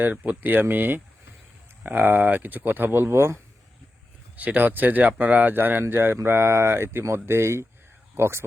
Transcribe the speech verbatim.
এর প্রতি আমি কিছু কথা বলবো। সেটা হচ্ছে যে আপনারা জানেন যে আমরা ইতিমধ্যেই কক্সবাজার